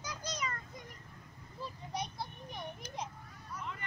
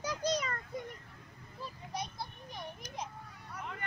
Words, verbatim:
Thank you.